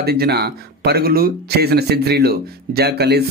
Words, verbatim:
సాధించిన పరుగులు, చేసిన సెంచరీలు జాక్ అలీస్